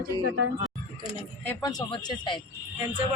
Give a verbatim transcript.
हे पण सोबतचेच आहेत त्यांचं